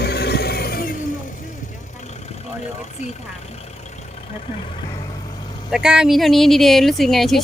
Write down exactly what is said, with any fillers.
ลืมลงชื่อเดี๋ยวกันดีเอฟซีถามตะกร้ามีเท่านี้ดีเดย์รู้สึกไง